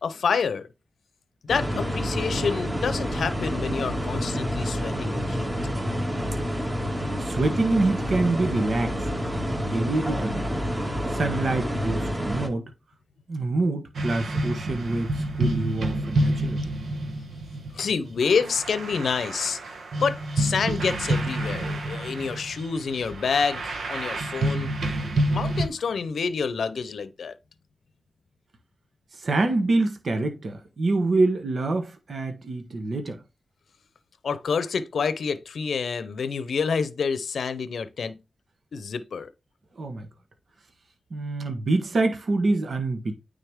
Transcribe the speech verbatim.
a fire. That appreciation doesn't happen when you're constantly sweating in heat. Sweating in heat can be relaxed, very rhythm. Sunlight boosts mood, mood plus ocean waves cool you off naturally. See, waves can be nice, but sand gets everywhere. In your shoes, in your bag, on your phone. Mountains don't invade your luggage like that. Sand builds character. You will laugh at it later. Or curse it quietly at three a m when you realize there is sand in your tent zipper. Oh my god. Mm, beachside food is unbeatable.